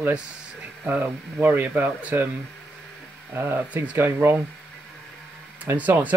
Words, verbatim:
less uh, worry about um, uh, things going wrong, and so on. So